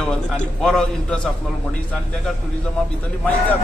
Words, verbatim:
आनी बरो इंट्रस्ट आसलो मनीस आनी ताका ट्युरिजमा भितरली म्हायती